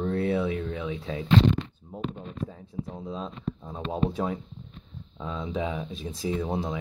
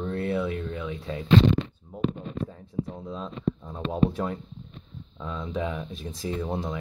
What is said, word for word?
really, really tight. There's multiple extensions onto that and a wobble joint. And uh, as you can see, the one on the